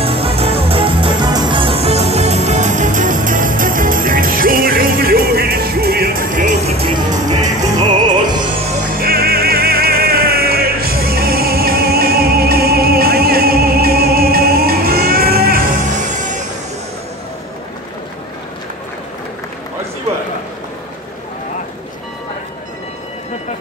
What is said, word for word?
Спасибо.